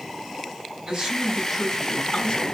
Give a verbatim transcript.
Assume the truth of the council